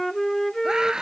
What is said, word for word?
(no speech)